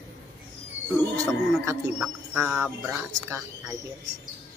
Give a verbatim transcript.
Gusto mo nakatibak sa brats ka, I guess.